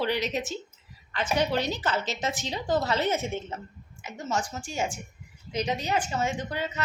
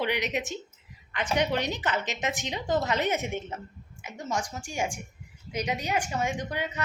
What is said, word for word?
করে রেখেছি, আজকে করিনি, কালকেরটা ছিল তো ভালোই আছে, দেখলাম একদম মচমচেই আছে। তো এটা দিয়ে আজকে আমাদের দুপুরের খাওয়া